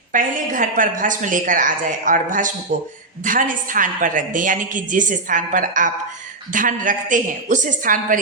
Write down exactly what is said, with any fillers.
पहले घर पर भस्म लेकर आ जाए और भस्म को धन स्थान पर रख दें, यानी कि जिस स्थान पर आप धन रखते हैं उस स्थान पर